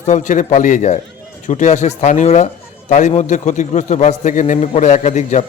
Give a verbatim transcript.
স্থল ছেড়ে পালিয়ে যায়। ছুটে আসে স্থানীয়রা, তারই মধ্যে ক্ষতিগ্রস্ত বাস থেকে নেমে পড়ে একাধিক যাত্রী।